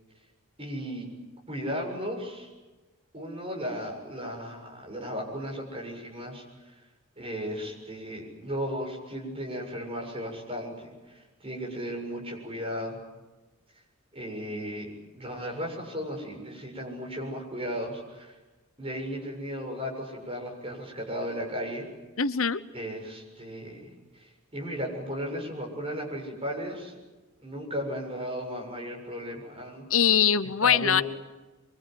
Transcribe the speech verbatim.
Y cuidarnos, uno, la, la- las vacunas son carísimas. Este, dos, tienden a enfermarse bastante. Tienen que tener mucho cuidado. Eh, los de raza son así, necesitan mucho más cuidados. De ahí he tenido gatos y perros que he rescatado de la calle. Ujú. Este, y mira, con ponerle sus vacunas las principales, nunca me han dado ma- mayor problema. Han Y estado bueno, bien.